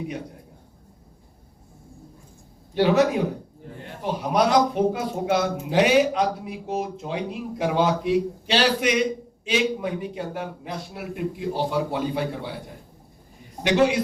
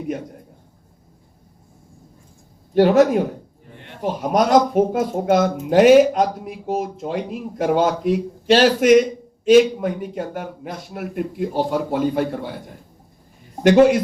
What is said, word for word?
दिया जाएगा। क्लियर होगा नहीं होगा? तो हमारा फोकस होगा नए आदमी को ज्वाइनिंग करवा के कैसे एक महीने के अंदर नेशनल ट्रिप की ऑफर क्वालिफाई करवाया जाए। देखो इस